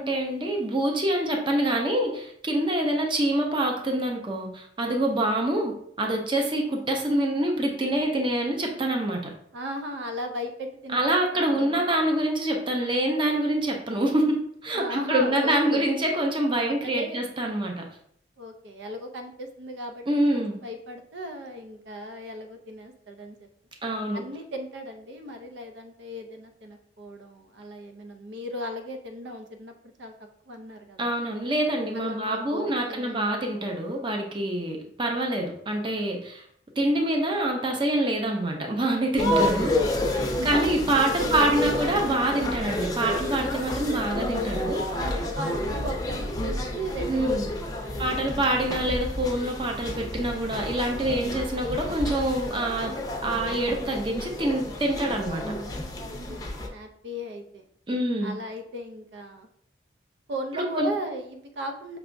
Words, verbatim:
అంటే అండి బూచి అని చెప్పను గానీ, కింద ఏదైనా చీమ పాకుతుందనుకో, అదిగో బాము అదొచ్చేసి కుట్టేస్తుంది నిన్ను ఇప్పుడు ఇది తినేయి, తినేయి అని చెప్తాననమాట. ఆహా! అలా భయపెట్టి అలా అక్కడ తినిపిస్తారా? ఉన్న దాని గురించి చెప్తాను. లేని దాని గురించి చెప్పను. అక్కడ ఆహా! ఉన్న దాని ఓకే. గురించే కొంచెం భయం అంటే క్రియేట్ చేస్తా అనమాట. ఓకే. ఎలాగో కనిపిస్తుంది గాబట్టి హ్మ్. చూసి భయపడితే ఇంకా ఎలాగో తినేస్తాడని చెప్పి. అవును. అన్నీ తింటాడండి? మరి లేదంటే ఏదైనా తినకపోవడం అలా ఏమైనా ఉందా? మీరు అలాగే తినడం చిన్నప్పుడు చాలా తక్కువన్నారు గదా! అవునవును. లేదండి. మా ఇప్పట్లో బాబు నాకన్నా బా భోజనం తింటాడు. వాడికి పర్వాలేదు. అంటే తిండి మీద అంత అసహ్యం లేదనమాట. బానే తింటాడు. కానీ పాటలు పాడినా కూడా బా తింటాడండి. పాటలు పాడితే మాత్రం బాగా తింటాడు. పాటలు పాడినా ఓకే. తినడం రెండు హ్మ్. పాటలు పాడినా లేదా ఫోన్‌లో పాటలు పెట్టినా గూడా ఇలాంటివి ఏం చేసినా గూడా కొంచెం ఆహ్, ఆ ఏడుపు తగ్గించి తిన్ తింటాడనమాట. హ్యాపీయే అయితే. హ్మ్. అలా అయితే ఇంకా ఫోన్‌లో ఇప్పుడు కొన్ కూడా ఇవి కాకుండా